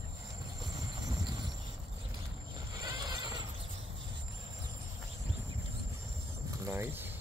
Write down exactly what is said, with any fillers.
Nice.